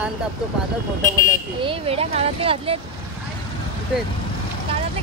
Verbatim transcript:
कान कापतो पागल खोटं बोलला. ए वेड्या कानातले घातलेत कुठे? कानातले